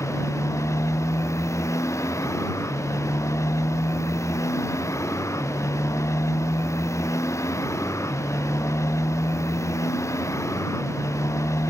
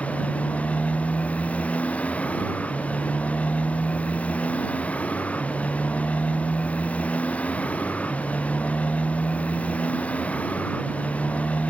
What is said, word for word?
(no speech)